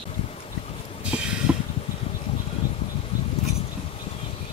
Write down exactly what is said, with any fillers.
(no speech)